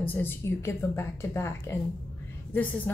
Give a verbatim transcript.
Is you give them back to back, and this is not